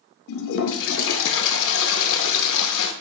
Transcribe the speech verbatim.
(no speech)